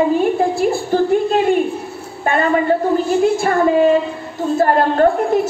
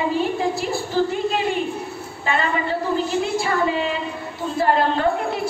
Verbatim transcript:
त्यांनी त्याची स्तुती केली. त्याला म्हटलं तुम्ही किती छान आहेत, तुमचा रंग किती